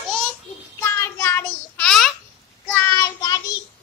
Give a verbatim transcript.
एक कार जा रही है, कार गाड़ी